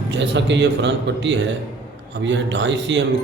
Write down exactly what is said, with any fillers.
जैसा कि ये फ्रंट पट्टी है, अब यह ढाई सी एम